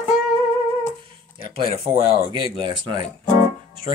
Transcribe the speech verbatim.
I played a four hour gig last night.